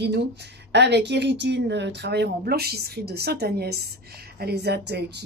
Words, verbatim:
Vinou avec Eritine, travailleur en blanchisserie de Sainte-Agnès, à l'E S A T, qui